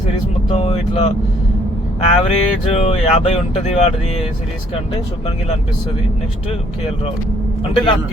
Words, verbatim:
Series మొత్తం ఇట్లా average యాభై ఉంటుంది వాడిది సిరీస్ కంటే శుభ్మన్ గిల్ అనిపిస్తుంది. నెక్స్ట్ కేఎల్ రాహుల్ అంటే నాకు